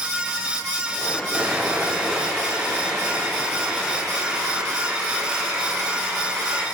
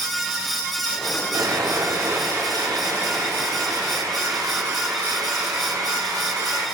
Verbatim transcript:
(no speech)